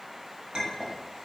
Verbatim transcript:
(no speech)